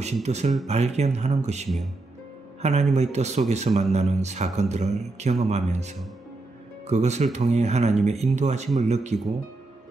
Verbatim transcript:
주신 뜻을 발견하는 것이며 하나님의 뜻 속에서 만나는 사건들을 경험하면서 그것을 통해 하나님의 인도하심을 느끼고